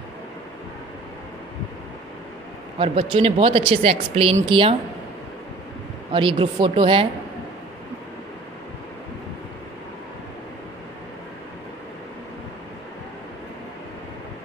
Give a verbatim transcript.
और बच्चों ने बहुत अच्छे से एक्सप्लेन किया। और ये ग्रुप फ़ोटो है।